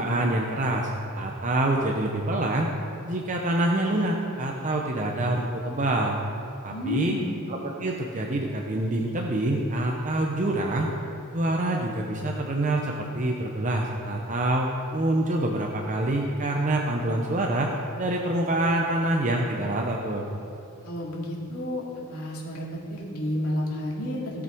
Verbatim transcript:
permukaan yang keras atau jadi lebih pelan jika tanahnya lunak atau tidak ada rumput tebal. Tapi kalau petir terjadi dekat dinding tebing atau jurang, suara juga bisa terdengar seperti bergelas atau muncul beberapa kali karena pantulan suara dari permukaan tanah yang tidak rata tuh. Kalau begitu, apa suara petir di malam hari